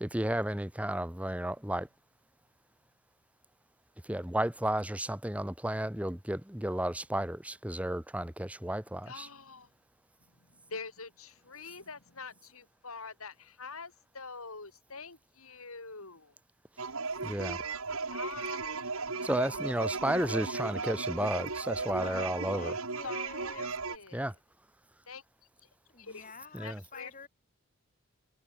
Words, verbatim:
if you have any kind of, you know, like if you had white flies or something on the plant, you'll get, get a lot of spiders because they're trying to catch white flies. Oh, there's a tree that's not too far that has those. Thank you. Yeah. So that's, you know, spiders are just trying to catch the bugs. That's why they're all over. Yeah. Thank you. Yeah. Yeah.